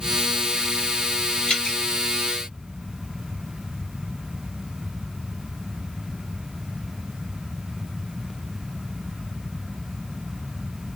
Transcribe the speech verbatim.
(no speech)